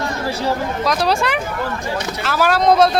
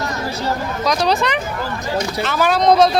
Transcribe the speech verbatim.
কত বছর? আমার আম্মু বলতো